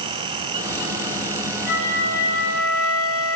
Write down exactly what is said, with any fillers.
(no speech)